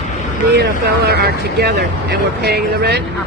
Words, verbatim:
Me and a fella are together, and we're paying the rent.